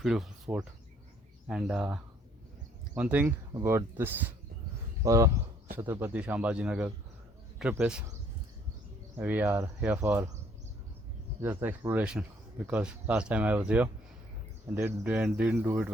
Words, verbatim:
beautiful fort. And uh, one thing about this uh, Chhatrapati Sambhaji Nagar trip is we are here for just exploration, because last time I was here and they didn't do it